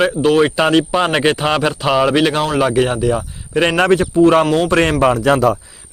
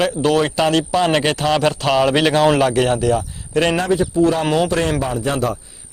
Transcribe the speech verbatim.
ਦੋ ਇੱਟਾਂ ਦੀ ਭੰਨ ਕੇ ਥਾਂ ਫਿਰ ਥਾਲ ਵੀ ਲਗਾਉਣ ਲੱਗ ਜਾਂਦੇ ਆ, ਫਿਰ ਇਹਨਾਂ ਵਿੱਚ ਪੂਰਾ ਮੋਹ ਪ੍ਰੇਮ ਬਣ ਜਾਂਦਾ।